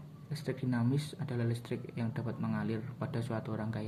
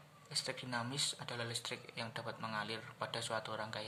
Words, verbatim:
Listrik dinamis adalah listrik yang dapat mengalir pada suatu rangkaian